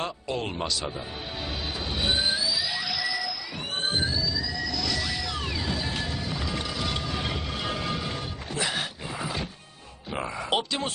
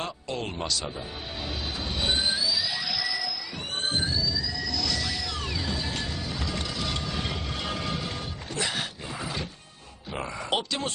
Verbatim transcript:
olmasa da. Optimus